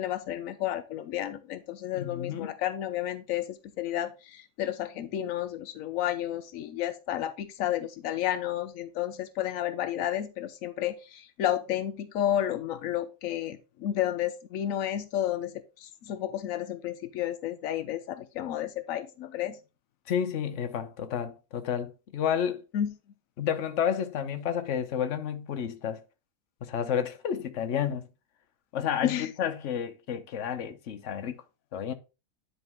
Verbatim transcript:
le va a salir mejor al colombiano. Entonces es lo mismo, la carne obviamente es especialidad de los argentinos, de los uruguayos, y ya está la pizza de los italianos, y entonces pueden haber variedades, pero siempre lo auténtico, lo, lo que, de donde vino esto, de donde se supo cocinar desde un principio, es desde ahí, de esa región o de ese país, ¿no crees? Sí, sí, epa, total, total. Igual, Mm. de pronto a veces también pasa que se vuelven muy puristas, o sea, sobre todo los italianos. O sea, hay pizzas que, que, que dale, sí, sabe rico, todo bien.